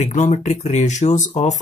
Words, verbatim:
trigonometric ratios of